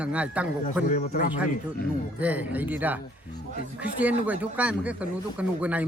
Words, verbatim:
ngay tăng gục phân mày xem chút nụ thế thấy đi ra Christian nó vậy thuốc cái mà cái phần nụ thuốc cái nụ cái này